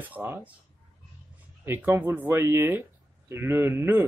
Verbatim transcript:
phrase. Et comme vous le voyez, le nœud